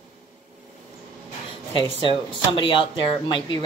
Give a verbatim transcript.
Okay, so somebody out there might be